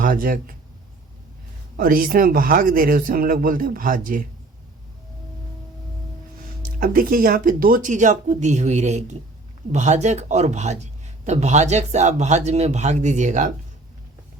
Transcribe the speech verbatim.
भाजक, और जिसमें भाग दे रहे उसे हम लोग बोलते हैं भाज्य। अब देखिए यहाँ पे दो चीज़ आपको दी हुई रहेगी, भाजक और भाज्य। तो भाजक से आप भाज्य में भाग दीजिएगा